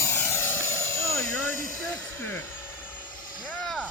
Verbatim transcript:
Oh, you already fixed it. Yeah.